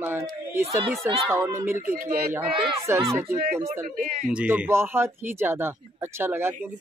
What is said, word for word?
ये सभी संस्थाओं ने मिलके किया है यहाँ पे सरस्वती उद्गम स्थल पे, तो बहुत ही ज्यादा अच्छा लगा क्योंकि